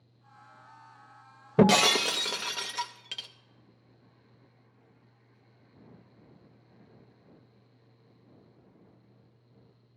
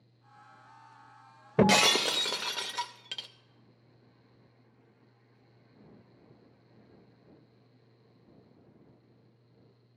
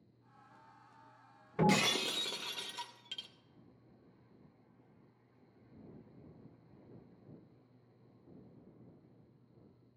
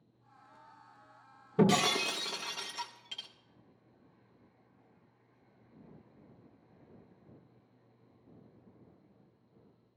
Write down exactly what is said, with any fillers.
(no speech)